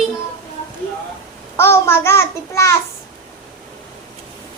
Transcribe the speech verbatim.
Oh my God, tiplas.